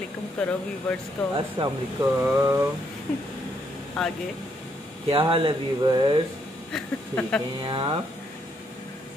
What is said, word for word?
अस्सलाम करो व्यूवर्स को। अस्सलाम वालेकुम। आगे क्या हाल है व्यूवर्स, ठीक हैं आप?